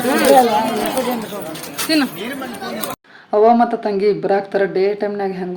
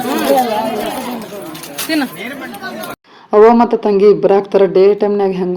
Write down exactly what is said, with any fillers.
ಅವ್ವ ಮತ್ತು ತಂಗಿ ಇಬ್ಬರಾಗ್ತಾರ ಡೇ ಟೈಮ್ನಾಗ ಹೆಂಗ